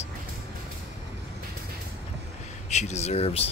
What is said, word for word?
She deserves